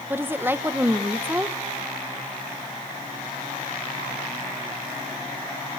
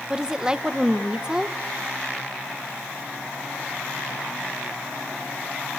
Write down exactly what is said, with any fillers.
What is it like when we read it?